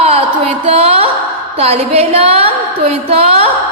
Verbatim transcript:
तुवें तो तालिबे इलम तुवें तो